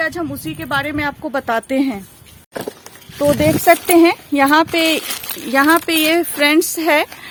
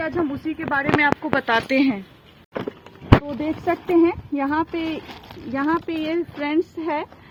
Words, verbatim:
आज हम उसी के बारे में आपको बताते हैं। तो देख सकते हैं यहाँ पे यहाँ पे ये फ्रेंड्स है